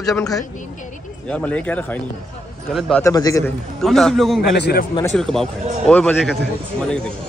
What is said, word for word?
जामुन खाए यार, मैं लेके आ रहा, खाई नहीं। गलत बात है, मजे के थे। तुम लोगों को सिर्फ मैंने सिर्फ कबाब खाया। ओए मजे के थे, मजे के थे।